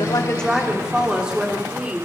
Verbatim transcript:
Like a dragon follows where it leads.